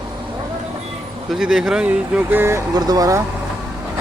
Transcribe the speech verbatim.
ਤੁਸੀਂ ਦੇਖ ਰਹੇ ਹੋ ਜੀ ਜੋ ਕਿ ਗੁਰਦੁਆਰਾ